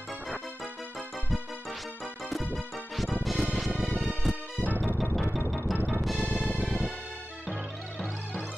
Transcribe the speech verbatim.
(no speech)